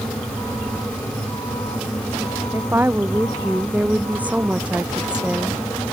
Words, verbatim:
If I were with you, there would be so much I could say.